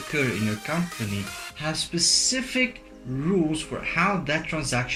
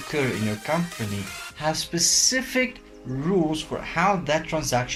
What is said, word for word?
in your company have specific rules for how that transaction